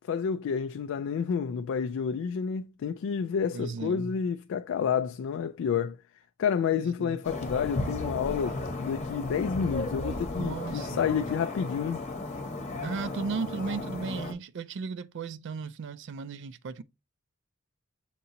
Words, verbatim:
Fazer o quê? A gente não tá nem no, no país de origem, né? Tem que ver essas Pois é. coisas e ficar calado, senão é pior. Cara, mas em Pois falar em é. faculdade, eu tenho uma aula daqui dez minutos. Eu vou ter que, que Nossa. sair aqui rapidinho. Ah, tu não, tudo bem, tudo bem. A gente, eu te ligo depois, então no final de semana a gente pode